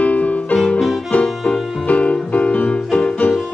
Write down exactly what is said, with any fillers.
(no speech)